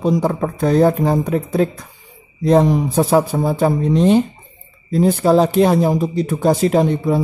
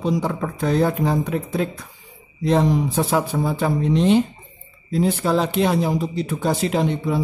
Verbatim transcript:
pun terperdaya dengan trik-trik yang sesat semacam ini. Ini sekali lagi hanya untuk edukasi dan hiburan